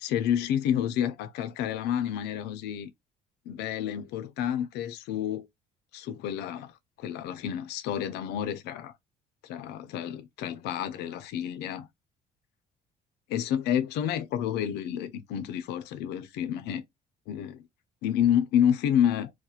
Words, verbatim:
si è riusciti così a, a calcare la mano in maniera così bella, importante su, su quella, quella, alla fine, una storia d'amore tra, tra, tra il, tra il padre e la figlia. E so- e secondo me è proprio quello il, il punto di forza di quel film, che eh, in, un in un film